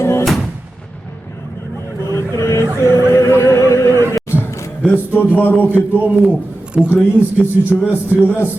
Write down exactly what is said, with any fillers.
Де сто два роки тому українське січове стрілецтво